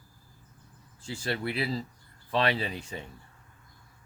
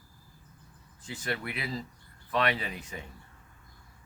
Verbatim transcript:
She said, "We didn't find anything."